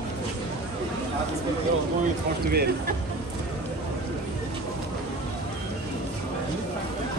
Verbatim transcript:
Tranche de V L.